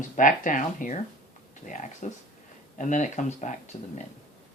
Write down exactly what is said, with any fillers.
back down here to the axis, and then it comes back to the min.